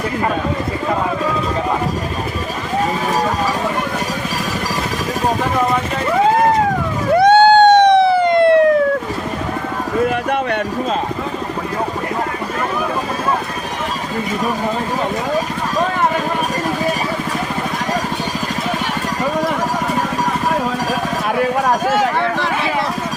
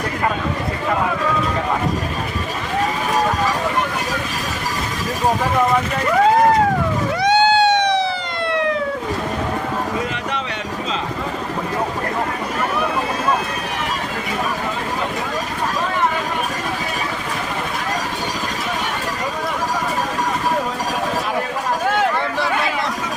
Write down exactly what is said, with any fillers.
(no speech)